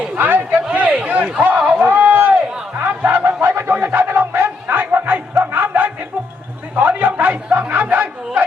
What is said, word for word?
ไอ้เก็บที่ยืนข้อเอาไว้น้ำจากมันไฟมันโยนกระจายในร่องเบนนายว่าไงร่องน้ำแดงสินปุ๊บต่อนิยมไทยร่องน้ำแดง